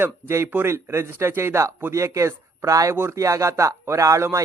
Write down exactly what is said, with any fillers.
ജയ്പൂരിൽ രജിസ്റ്റർ ചെയ്ത പുതിയ കേസ് പ്രായപൂർത്തിയാകാത്ത ഒരാളുമായി